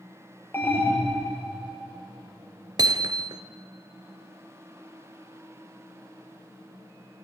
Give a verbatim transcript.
(no speech)